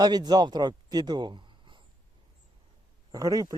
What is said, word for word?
Навіть завтра піду. Гриб